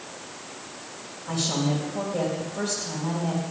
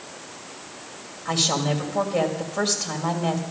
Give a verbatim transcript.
I shall never forget the first time I met